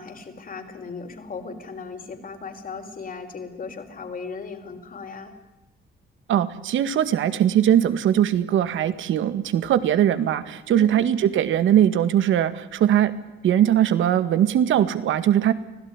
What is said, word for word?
还是他可能有时候会看到一些八卦消息呀，这个歌手他为人也很好呀？嗯，其实说起来陈绮贞怎么说，就是一个还挺挺特别的人吧。就是她一直给人的那种就是说她别人叫她什么文青教主啊，就是她